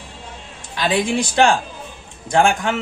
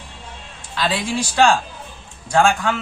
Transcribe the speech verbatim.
আর এই জিনিসটা যারা খান